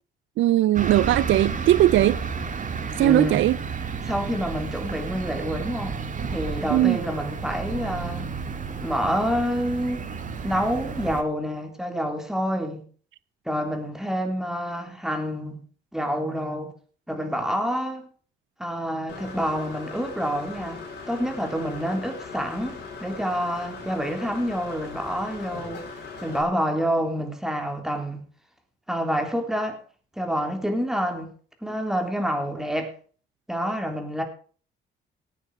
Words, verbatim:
Ừm, được á chị, tiếp với chị. Sao nữa Ừm, chị? sau khi mà mình chuẩn bị nguyên liệu rồi, đúng không? Thì đầu tiên Ừm, là mình phải, ơ, mở nấu dầu nè, cho dầu sôi, rồi mình thêm, ơ, hành, dầu đồ, rồi mình bỏ, ờ, thịt bò mà mình ướp rồi á nha. Tốt nhất là tụi mình nên ướp sẵn để cho gia vị nó thấm vô, rồi mình bỏ vô mình bỏ bò vô, mình xào tầm, ờ, vài phút đó cho bò nó chín lên, nó lên cái màu đẹp. Đó, rồi mình